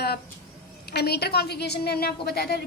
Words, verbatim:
ammeter configuration में हमने आपको बताया था